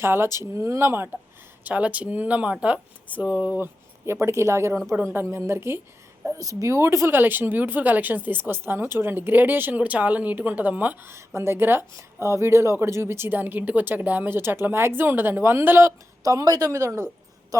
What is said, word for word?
చాలా చిన్న మాట, చాలా చిన్న మాట. సో ఎప్పటికీ ఇలాగే రుణపడి ఉంటాను మీ అందరికీ. బ్యూటిఫుల్ కలెక్షన్, బ్యూటిఫుల్ కలెక్షన్స్ తీసుకొస్తాను. చూడండి, గ్రేడియేషన్ కూడా చాలా నీట్గా ఉంటుందమ్మా మన దగ్గర. వీడియోలో ఒకటి చూపించి దానికి ఇంటికి వచ్చాక డ్యామేజ్ వచ్చి అట్లా మ్యాక్సిమం ఉండదండి. వందలో తొంభై తొమ్మిది ఉండదు.